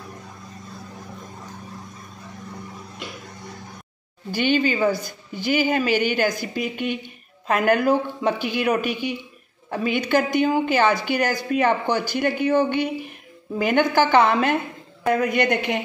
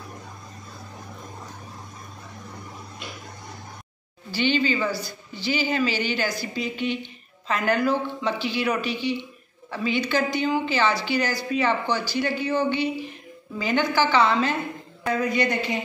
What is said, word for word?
जी viewers, ये है मेरी रेसिपी की फाइनल लुक मक्की की रोटी की। उम्मीद करती हूँ कि आज की रेसिपी आपको अच्छी लगी होगी। मेहनत का काम है। ये देखें,